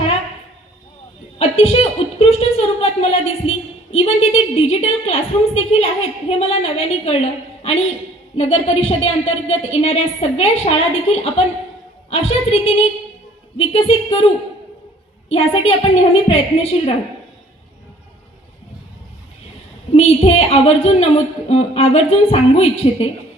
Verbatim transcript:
अतिशय उत्कृष्ट स्वरूपात मला दिसली. इवन तिथे डिजिटल क्लासरूम्स देखील आहेत हे मला नव्याने कळलं. आणि नगर परिषदेअंतर्गत येणाऱ्या सगळ्या शाळा देखील आपण अशाच रीतीने विकसित करू यासाठी आपण नेहमी प्रयत्नशील राहू. मी इथे आवर्जून नमूद आवर्जून सांगू इच्छिते